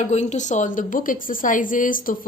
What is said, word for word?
are going to solve the book exercises. So